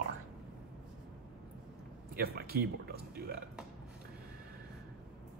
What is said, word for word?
if my keyboard doesn't do that.